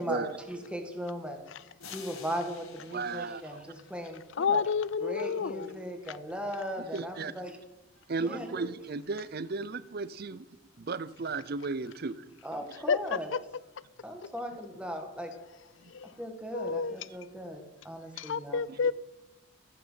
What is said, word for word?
my Cheesecake's room, and we were vibing with the music and just playing you oh, know, great know. music and love, and I was like, and yeah. look where you, and then and then look what you butterflied your way into. Oh, tons. I'm talking about like I feel good. I feel real good, honestly. I feel good.